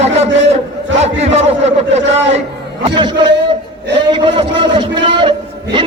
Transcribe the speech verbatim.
বাচ্চাদের চাকরির ব্যবস্থা করতে চাই। বিশেষ করে এই গণতন্ত্র কাশ্মীরের